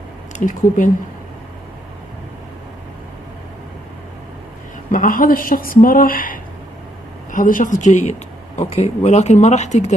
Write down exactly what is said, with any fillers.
الكوبن مع هذا الشخص ما راح، هذا شخص جيد اوكي، ولكن ما راح تقدر